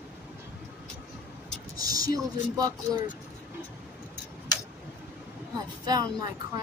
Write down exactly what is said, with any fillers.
Shield and buckler. I found my crown.